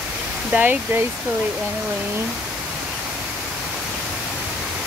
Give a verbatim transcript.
Die gracefully anyway.